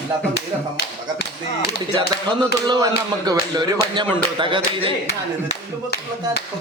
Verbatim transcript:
കുട്ടിച്ചാത്തക്കൊന്ന് തുള്ളുവാൻ നമുക്ക് വല്ലൊരു പഞ്ഞമുണ്ടോ തകതീരെ